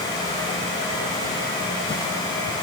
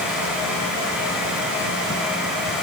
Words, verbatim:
(no speech)